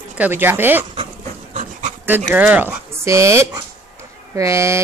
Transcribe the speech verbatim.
Kobe, drop it. Good girl. Sit. Ready.